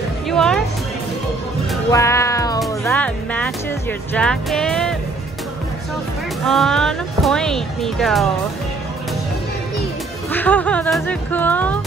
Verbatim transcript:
You are? Wow, that matches your jacket. On point, Nico. Those are cool.